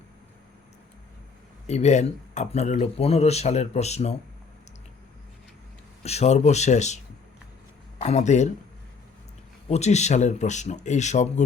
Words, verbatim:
even আপনার হলো পনেরো সালের প্রশ্ন সর্বশেষ আমাদের পঁচিশ সালের প্রশ্ন, এই সবগুলো